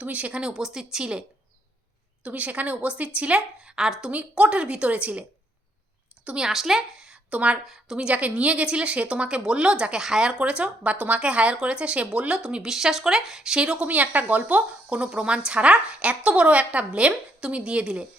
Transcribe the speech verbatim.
তুমি সেখানে উপস্থিত ছিলে, তুমি সেখানে উপস্থিত ছিলে আর তুমি কোর্টের ভিতরে ছিলে। তুমি আসলে তোমার তুমি যাকে নিয়ে গেছিলে সে তোমাকে বলল, যাকে হায়ার করেছো বা তোমাকে হায়ার করেছে সে বলল, তুমি বিশ্বাস করে সেই রকমই একটা গল্প কোনো প্রমাণ ছাড়া এত বড় একটা ব্লেম তুমি দিয়ে দিলে।